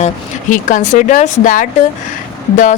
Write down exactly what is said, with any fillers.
he considers that the